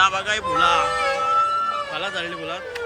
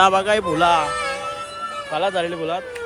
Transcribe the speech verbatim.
बघा ही फुला मला झालेली फुला